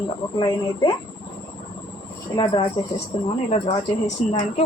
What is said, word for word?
ఒక లైన్ అయితే ఇలా డ్రా చేసేస్తున్నాను. ఇలా డ్రా చేసేసిన దానికి